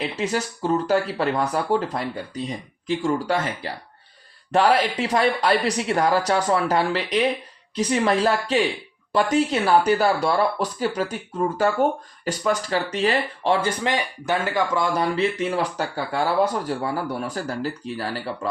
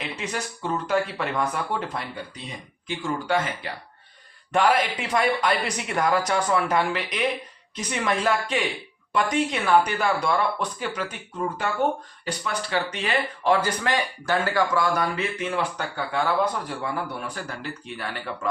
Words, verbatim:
छियासी क्रूरता की परिभाषा को डिफाइन करती है कि क्रूरता है क्या। धारा पचासी आईपीसी की धारा चार सौ अंठानवे ए किसी महिला के पति के नातेदार द्वारा उसके प्रति क्रूरता को स्पष्ट करती है और जिसमें दंड का प्रावधान भी तीन वर्ष तक का कारावास और जुर्माना दोनों से दंडित किए जाने का